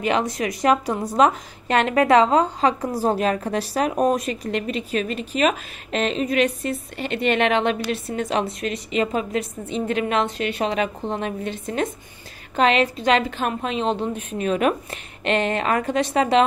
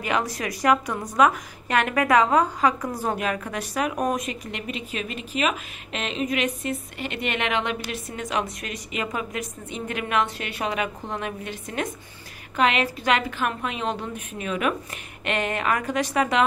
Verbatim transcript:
bir alışveriş yaptığınızda yani bedava hakkınız oluyor arkadaşlar. O şekilde birikiyor birikiyor. Ee, ücretsiz hediyeler alabilirsiniz. Alışveriş yapabilirsiniz. İndirimli alışveriş olarak kullanabilirsiniz. Gayet güzel bir kampanya olduğunu düşünüyorum. Ee, arkadaşlar daha